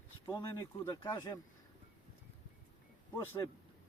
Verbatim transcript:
spomeniku, da kažem, posle